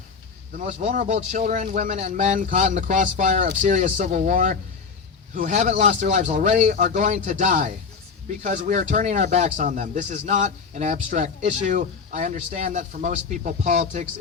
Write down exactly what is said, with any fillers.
The most vulnerable children, women, and men caught in the crossfire of Syria's civil war who haven't lost their lives already are going to die because we are turning our backs on them. This is not an abstract issue. I understand that for most people, politics